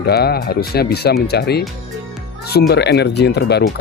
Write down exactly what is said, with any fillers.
Anda harusnya bisa mencari sumber energi yang terbarukan.